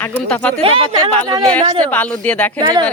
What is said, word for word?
আগুন তাপাতে তাপাতে বালু নিয়ে আসছে, বালু দিয়ে দেখেন এবার